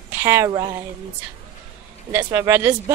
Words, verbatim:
parents. And that's my brother's